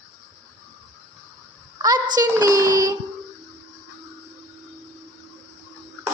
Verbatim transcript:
వచ్చింది.